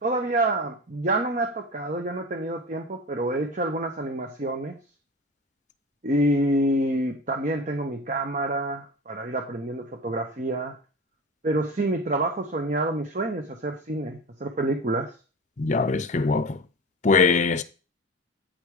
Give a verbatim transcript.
Todavía ya no me ha tocado, ya no he tenido tiempo, pero he hecho algunas animaciones y también tengo mi cámara para ir aprendiendo fotografía. Pero sí, mi trabajo soñado, mi sueño es hacer cine, hacer películas. Ya ves, qué guapo. Pues